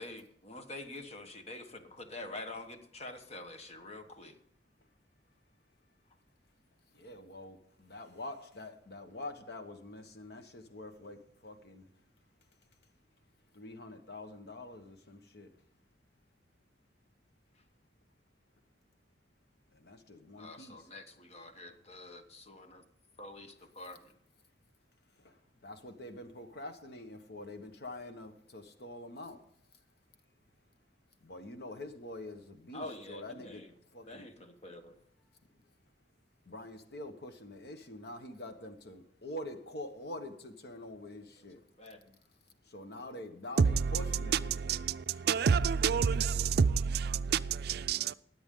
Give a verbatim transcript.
They once they get your shit, they can finna put that right on, get to try to sell that shit real quick. Yeah, well, that watch, that that watch that was missing, that shit's worth like fucking three hundred thousand dollars or some shit. And that's just one uh, piece. So next we gonna hear thugs suing the police department. That's what they've been procrastinating for. They've been trying to, to stall him out. But you know his lawyer is a beast. Oh yeah, so that nigga fucking. They ain't finna play over. Brian Steele pushing the issue. Now he got them to audit, court ordered to turn over his shit. Bad. So now they now they pushing it. Forever rolling.